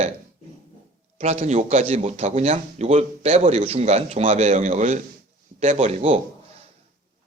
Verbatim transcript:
플라톤이 요까지 못하고 그냥 요걸 빼버리고 중간 종합의 영역을 빼버리고